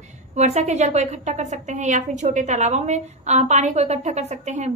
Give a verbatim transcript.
वर्षा के जल को इकट्ठा कर सकते हैं या फिर छोटे तालाबों में पानी को इकट्ठा कर सकते हैं।